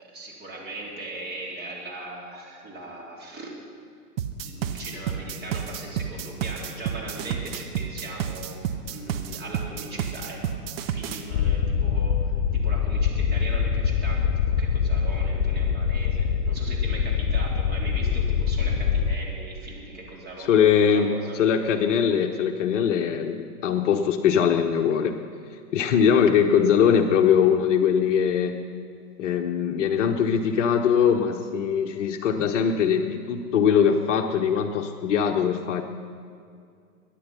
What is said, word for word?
eh, sicuramente la, la, la, il cinema americano passa in secondo piano. Già banalmente se pensiamo mh, alla comicità, eh. film tipo, tipo la comicità italiana mi piace tanto, tipo Checco Zalone, Antonio Albanese. Non so se ti è mai capitato, ma hai mai visto tipo Sole a Catinelle, i film di Checco Zalone? Sole, Sole a Catinelle, Sole a Catinelle ha un posto speciale nel mio cuore. Diciamo che Checco Zalone è proprio uno di quelli che ehm, viene tanto criticato, ma si, ci si scorda sempre di, di tutto quello che ha fatto, di quanto ha studiato per fare